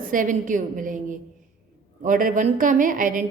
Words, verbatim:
Seven के मिलेंगे। Order one का हमें आइडेंटिटी